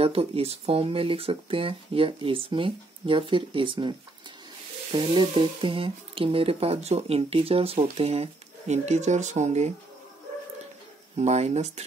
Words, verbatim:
या तो इस फॉर्म में लिख सकते हैं या इसमें या फिर इसमें। पहले देखते हैं कि मेरे पास जो इंटीजर्स होते हैं, इंटीजर्स होंगे माइनस थ्री